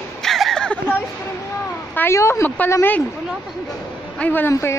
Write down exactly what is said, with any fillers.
Wala, iskara mo nga. Tayo, magpalamig. Wala, tanggap. Ay, walang pera.